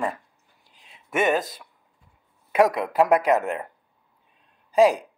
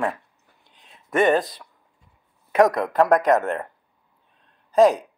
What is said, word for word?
This, Coco, come back out of there. Hey,